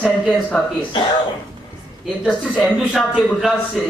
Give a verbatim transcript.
sentence का case, एक justice M B Shah थे गुजरात से,